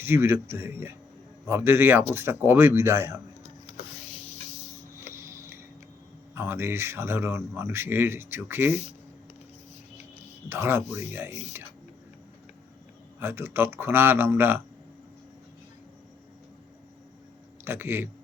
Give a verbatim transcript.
চিঠি বিরক্ত হয়ে যায়, ভাবতে থেকে আপোষটা কবে বিদায় হবে। আমাদের সাধারণ মানুষের চোখে ধরা পড়ে যায় এইটা। হয়তো তৎক্ষণাৎ আমরা তাকে